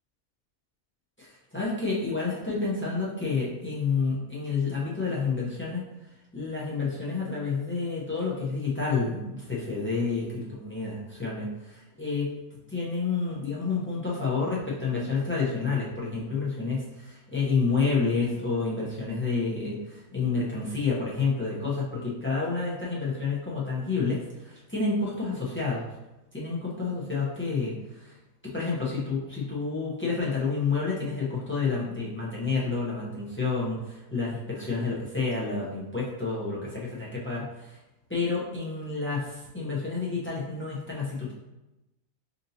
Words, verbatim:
Sabes que igual estoy pensando que en, en el ámbito de las inversiones, las inversiones a través de todo lo que es digital, C F D, criptomonedas, acciones, eh, tienen, digamos, un punto a favor respecto a inversiones tradicionales, por ejemplo, inversiones en inmuebles o inversiones de, en mercancía, por ejemplo, de cosas, porque cada una de estas inversiones como tangibles tienen costos asociados, tienen costos asociados que que, por ejemplo, si tú, si tú quieres rentar un inmueble, tienes el costo de, la- de mantenerlo, la mantención, las inspecciones de lo que sea, los impuestos o lo que sea que se tenga que pagar. Pero en las inversiones digitales no es tan así. Tú